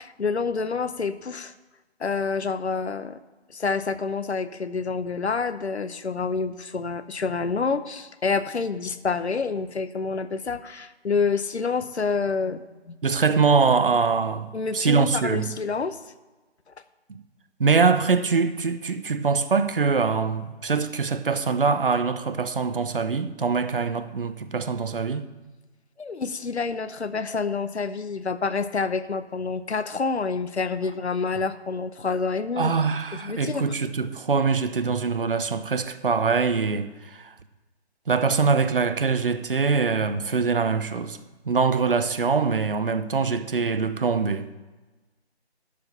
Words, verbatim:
Le lendemain, c'est pouf, euh, genre, euh, ça, ça commence avec des engueulades euh, sur un oui ou sur un, sur un non, et après il disparaît, il me fait, comment on appelle ça? Le silence, euh, De traitement il euh, me punit par le silencieux. silence. Mais après, tu, tu, tu, tu penses pas que euh, peut-être que cette personne-là a une autre personne dans sa vie, ton mec a une autre, une autre personne dans sa vie? Mais s'il a une autre personne dans sa vie, il va pas rester avec moi pendant quatre ans et me faire vivre un malheur pendant trois ans et demi. Ah, C'est ce que je veux dire. écoute, je te promets, j'étais dans une relation presque pareille et la personne avec laquelle j'étais euh, faisait la même chose. Longue relation, mais en même temps, j'étais le plan B.